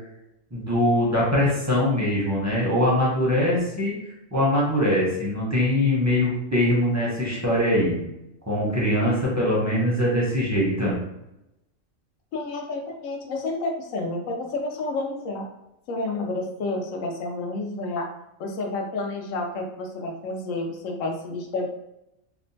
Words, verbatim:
do da pressão mesmo, né? Ou amadurece ou amadurece. Não tem meio termo nessa história aí. Com criança, pelo menos, é desse jeito. Sim, exatamente. Vai sempre ter opção. Então você vai se organizar. Você vai amadurecer, você vai se organizar, você vai planejar o que é que você vai fazer, você vai se distrair.